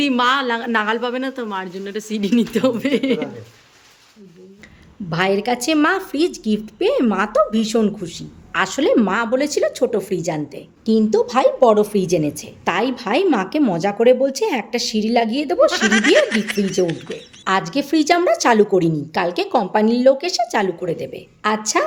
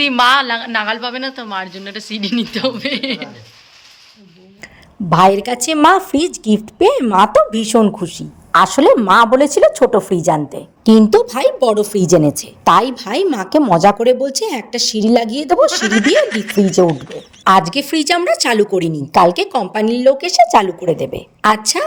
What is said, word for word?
মা নাগাল পাবে না তো, মার জন্য একটা সিডি নিতে হবে। ভাইয়ের কাছে মা ফ্রিজ গিফট পেয়ে মা তো ভীষণ খুশি। আসলে মা বলেছিল ছোট ফ্রিজ আনতে, কিন্তু ভাই বড় ফ্রিজ এনেছে। তাই ভাই মাকে মজা করে বলছে একটা সিঁড়ি লাগিয়ে দেবো, সিঁড়ি দিয়ে ডিপ ফ্রিজে উঠবে। আজকে ফ্রিজ আমরা চালু করিনি, কালকে কোম্পানির লোক এসে চালু করে দেবে। আচ্ছা